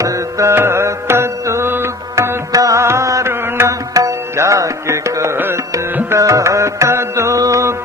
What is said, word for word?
दाता दुख दारुण जाके कस दाता दुख